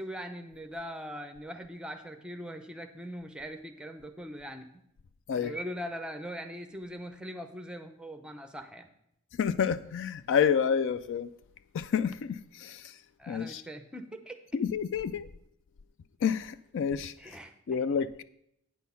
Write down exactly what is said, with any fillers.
يعني ان ده ان واحد بيجي عشرة كيلو هيشيلك منه مش عارف ايه الكلام ده كله يعني. ايوه يقولوا لا لا لا اللي هو يعني ايه سيبه زي ما خليه مقفول زي ما هو بمعنى اصح يعني. ايوه ايوه فهمت. انا مش فاهم. ماشي يقول لك